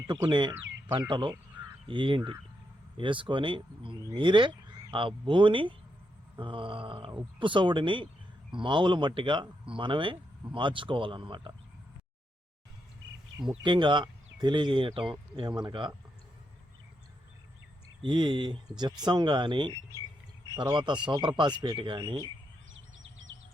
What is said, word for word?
పట్టుకునే పంటలు వేయండి. వేసుకొని మీరే ఆ భూమిని ఉప్పు సవుడిని మామూలు మట్టిగా మనమే మార్చుకోవాలన్నమాట. ముఖ్యంగా తెలియజేయటం ఏమనగా, ఈ జిప్సం కానీ తర్వాత సూపర్ ఫాస్ఫేట్ కానీ